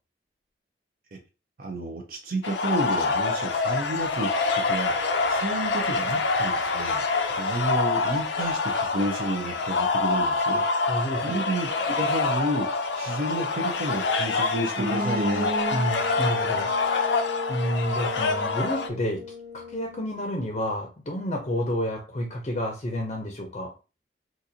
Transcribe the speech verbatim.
え、あの、落ち着いたトーンで話を遮らずに聞くことや、そういうことがあったんですね。内容を言い返して確認するのが効果的なんですね。あ、そうですね。無理に聞き出さずに、自然な距離感を大切にしてくださいね。うん、なるほど。うーん、じゃあそのグループできっかけ役になるには、どんな行動や声かけが自然なんでしょうか？